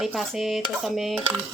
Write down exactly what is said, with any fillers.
મારી પાસે તો તમે ઘી